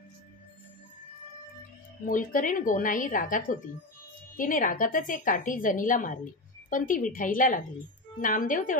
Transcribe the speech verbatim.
मोलकरीण गोनाई रागात होती. तिने रागातच एक काठी जनीला मारली, पण ती विठाईला लागली. नामदेव तेवढा